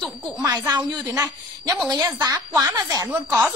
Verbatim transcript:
dụng cụ mài dao như thế này nhé mọi người nhé. Giá quá là rẻ luôn, có